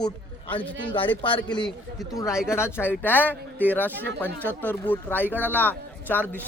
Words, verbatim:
फूट आणि तिथून गाडी पार केली. तिथून रायगडात हाईट आहे तेराशे पंच्याहत्तर फूट. रायगडाला चार दिशा